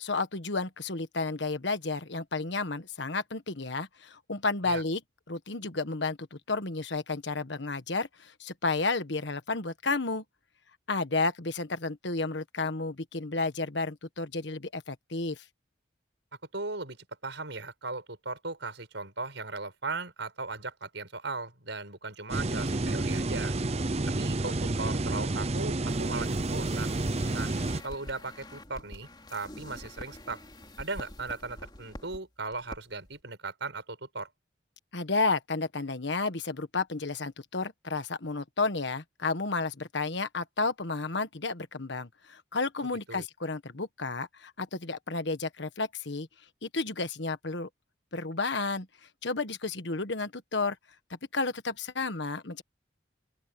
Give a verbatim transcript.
Soal tujuan, kesulitan, dan gaya belajar yang paling nyaman sangat penting ya. Umpan Ya, balik rutin juga membantu tutor menyesuaikan cara mengajar supaya lebih relevan buat kamu. Ada kebiasaan tertentu yang menurut kamu bikin belajar bareng tutor jadi lebih efektif? aku tuh lebih cepat paham ya kalau tutor tuh kasih contoh yang relevan atau ajak latihan soal dan bukan cuma jelasin teori aja. Tapi kalau tutor terlalu kaku, aku malah cepet bosan. Nah, kalau udah pakai tutor nih, tapi masih sering stuck, ada nggak tanda-tanda tertentu kalau harus ganti pendekatan atau tutor? Ada, tanda-tandanya bisa berupa penjelasan tutor terasa monoton ya, kamu malas bertanya atau pemahaman tidak berkembang. Kalau Oh gitu. komunikasi kurang terbuka atau tidak pernah diajak refleksi, itu juga sinyal perlu perubahan. Coba diskusi dulu dengan tutor, tapi kalau tetap sama,